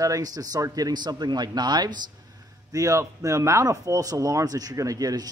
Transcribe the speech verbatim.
settings to start getting something like knives. The, uh, the amount of false alarms that you're going to get is